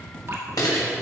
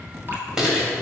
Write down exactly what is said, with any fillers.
(no speech)